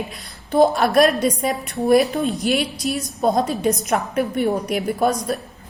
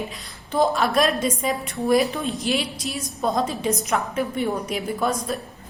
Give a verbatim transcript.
तो अगर डिसेप्ट हुए तो ये चीज़ बहुत ही डिस्ट्रक्टिव भी होती है, बिकॉज